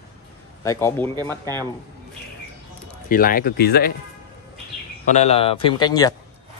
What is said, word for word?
Đây có bốn cái mắt cam thì lái cực kỳ dễ. Còn đây là phim cách nhiệt.